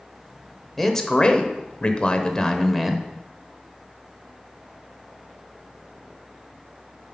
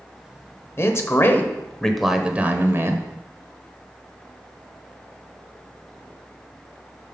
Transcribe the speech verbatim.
"It's great," replied the Diamond Man.